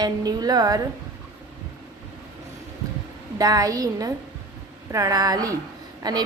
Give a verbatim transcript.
Annular dine प्रणाली। અને